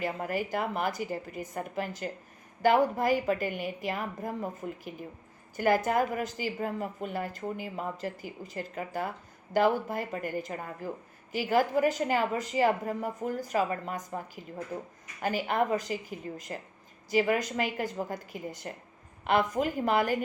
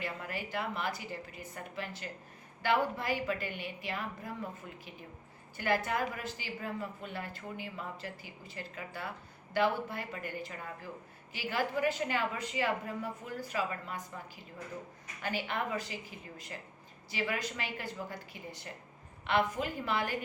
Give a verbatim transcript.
માં રહેતા માજી ડેપ્યુટી સરપંચ દાઉદભાઈ પટેલને ત્યાં બ્રહ્મફૂલ ખીલ્યું. છેલ્લા ચાર વર્ષથી બ્રહ્મફૂલના છોડની માવજતથી ઉછેર કરતા દાઉદભાઈ પટેલે જણાવ્યું કે ગત વર્ષ અને આ વર્ષે આ બ્રહ્મફૂલ શ્રાવણ માસમાં ખીલ્યું હતું અને આ વર્ષે ખીલ્યું છે, જે વર્ષમાં એક જ વખત ખીલે છે. આ ફૂલ હિમાલયની